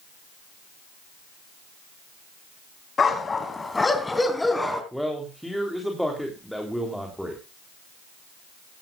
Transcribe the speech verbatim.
Well, here is a bucket that will not break.